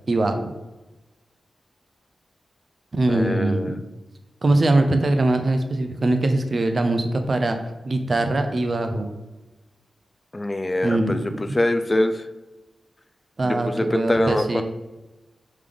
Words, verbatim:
Y va. Mm, Eh, ¿Cómo se llama el pentagrama en específico en el que se escribe la música para guitarra y bajo? Ni idea, pues yo Mm, puse ahí ustedes, yo ah, puse yo creo que pentagrama pa- sí.